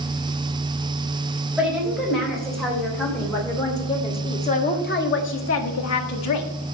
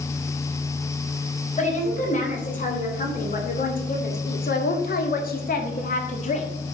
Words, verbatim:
But it isn't good manners to tell your company what you're going to give them to eat, so I won't tell you what she said we could have to drink.